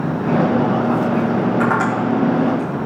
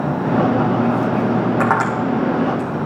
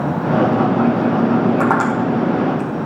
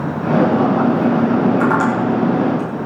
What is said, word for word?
(no speech)